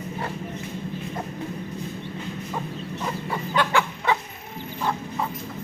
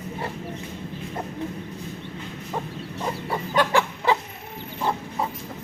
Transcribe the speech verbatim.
(no speech)